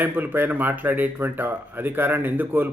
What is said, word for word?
పైన మాట్లాడేటువంటి అధికారాన్ని ఎందుకు